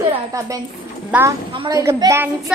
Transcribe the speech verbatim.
Benz